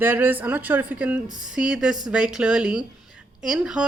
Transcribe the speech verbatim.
there is, I'm not sure if you can see this very clearly, in her